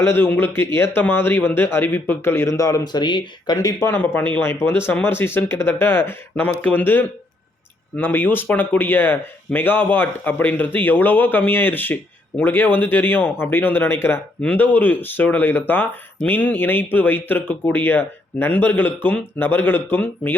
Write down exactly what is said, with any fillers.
அல்லது உங்களுக்கு ஏற்ற மாதிரி வந்து அறிவிப்புகள் இருந்தாலும் சரி கண்டிப்பாக நம்ம பண்ணிக்கலாம். இப்போ வந்து சம்மர் சீசன் கிட்டத்தட்ட நமக்கு வந்து நம்ம யூஸ் பண்ணக்கூடிய மெகாவாட் அப்படின்றது எவ்வளவோ கம்மியாயிருச்சு, உங்களுக்கே வந்து தெரியும் அப்படின்னு வந்து நினைக்கிறேன். இந்த ஒரு சூழ்நிலையில் தான் மின் இணைப்பு வைத்திருக்கக்கூடிய நண்பர்களுக்கும் நபர்களுக்கும் மிக